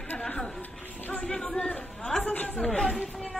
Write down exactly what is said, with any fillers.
当日、あ、そうそうそう、当日にな